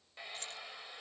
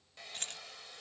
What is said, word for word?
(no speech)